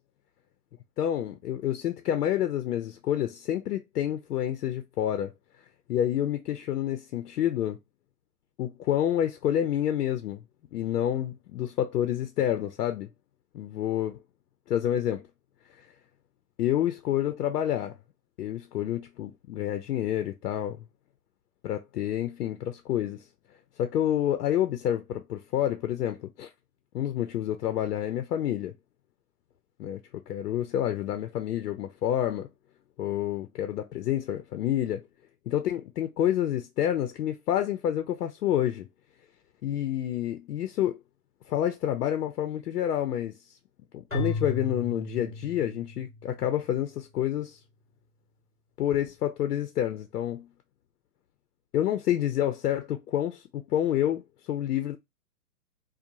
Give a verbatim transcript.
Então, eu, eu sinto que a maioria das minhas escolhas sempre tem influências de fora. E aí eu me questiono nesse sentido, o quão a escolha é minha mesmo, e não dos fatores externos, sabe? Vou trazer um exemplo. Eu escolho trabalhar. Eu escolho, tipo, ganhar dinheiro e tal, pra ter, enfim, pras coisas. Só que eu, aí eu observo pra, por fora, e, por exemplo, um dos motivos de eu trabalhar é minha família, né? Tipo, eu quero, sei lá, ajudar minha família de alguma forma, ou quero dar presentes pra minha família. Então tem, tem coisas externas que me fazem fazer o que eu faço hoje. E, e isso, falar de trabalho é uma forma muito geral, mas pô, quando a gente vai ver no, no dia a dia, a gente acaba fazendo essas coisas por esses fatores externos. Então, eu não sei dizer ao certo o quão, o quão eu sou livre